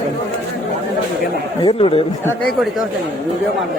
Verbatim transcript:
ಕೈ ಕೊಡಿ ತೋರಿಸ್ತೇನೆ ವಿಡಿಯೋ ಮಾಡಿ